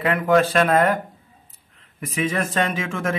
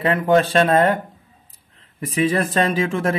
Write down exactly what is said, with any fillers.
second question है, season change due to the